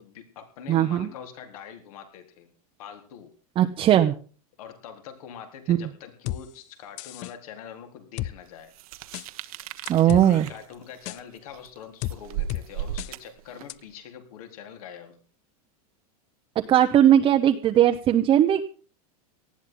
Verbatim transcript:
बि- अपने हाँ मन हाँ। का उसका डायल घुमाते थे फालतू। अच्छा। और तब तक घुमाते थे हम्म। जब तक कि वो कार्टून वाला चैनल हम लोग को दिख ना जाए। जैसे ही ओ। कार्टून का चैनल दिखा बस तुरंत उसको रोक देते थे, और उसके चक्कर में पीछे के पूरे चैनल गायब। कार्टून में क्या देखते थे यार, सिमचैन देख।